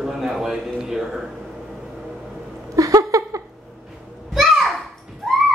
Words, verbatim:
Run that way, I didn't hear her.